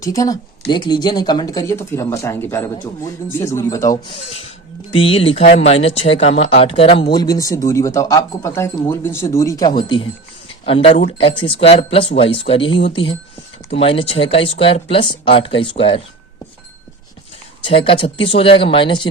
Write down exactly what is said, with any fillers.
ठीक है ना, देख लीजिए, नहीं कमेंट करिए तो फिर हम बताएंगे प्यारे बच्चों। मूल बिंदु से दूरी बताओ। पी लिखा है माइनस छह कामा आठ, कह रहा मूल बिंदु से दूरी बताओ। आपको पता है कि मूल बिंदु से दूरी क्या होती है, under root x square plus Y square, यही होती है। तो माइनस छह का स्क्वायर प्लस आठ का स्क्वायर, छह का छत्तीस हो जाएगा, माइनस